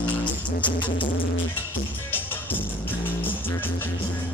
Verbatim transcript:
(no speech)